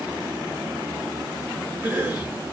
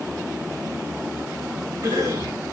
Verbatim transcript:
It is.